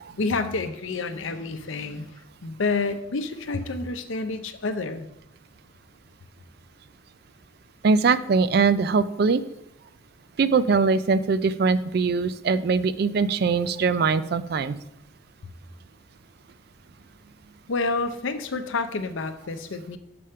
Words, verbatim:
We have to agree on everything, but we should try to understand each other. Exactly, and hopefully, people can listen to different views and maybe even change their minds sometimes. Well, thanks for talking about this with me.